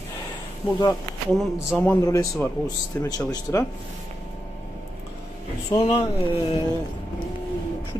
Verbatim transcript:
Burada onun zaman rölesi var, o sistemi çalıştıran. Sonra e, şu